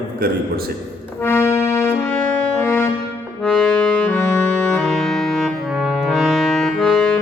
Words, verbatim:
કરવી પડશે.